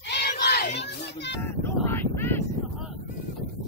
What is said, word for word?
Go like this.